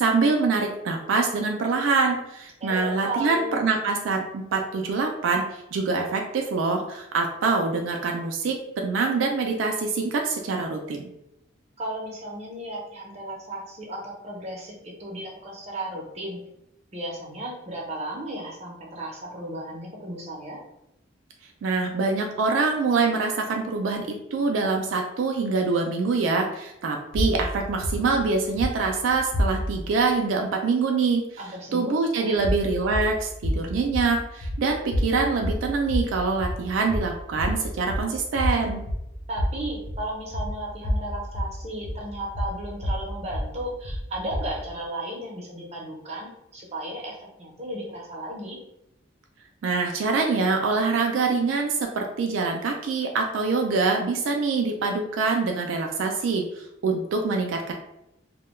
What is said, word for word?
sambil menarik napas dengan perlahan. Nah, latihan pernapasan empat tujuh delapan juga efektif loh, atau dengarkan musik tenang dan meditasi singkat secara rutin. Kalau misalnya nih latihan relaksasi otot progresif itu dilakukan secara rutin, biasanya berapa lama ya sampai terasa perubahannya ke tubuh saya? Nah, banyak orang mulai merasakan perubahan itu dalam satu hingga dua minggu ya, tapi efek maksimal biasanya terasa setelah tiga hingga empat minggu nih. Ada Tubuh sembuhnya. jadi lebih rileks, tidur nyenyak, dan pikiran lebih tenang nih kalau latihan dilakukan secara konsisten. Tapi kalau misalnya latihan relaksasi ternyata belum terlalu membantu, ada nggak cara lain yang bisa dipadukan supaya efeknya itu lebih terasa lagi? Nah, caranya olahraga ringan seperti jalan kaki atau yoga bisa nih dipadukan dengan relaksasi untuk meningkatkan